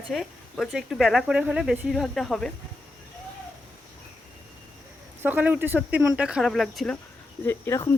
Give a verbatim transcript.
আছে, বলছে একটু বেলা করে হলে বেশিরভাগটা হবে। সকালে উঠে সত্যি মনটা খারাপ লাগছিল যে এরকম